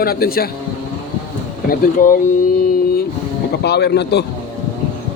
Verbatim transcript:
natin siya. Natin kung magka-power na to.